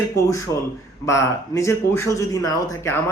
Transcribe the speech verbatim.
কৌশল বা নিজের কৌশল যদি নাও থাকে আমার